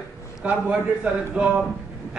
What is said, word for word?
Carbohydrates are absorbed